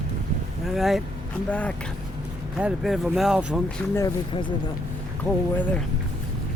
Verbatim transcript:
Alright, I'm back. Had a bit of a malfunction there because of the cold weather.